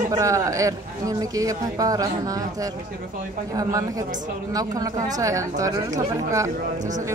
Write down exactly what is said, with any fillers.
bara er mjög mikið í að peppa aðra, þannig að þetta er, ég man ekkert nákvæmlega hvað hann segja, en það var örugglega bara eitthvað,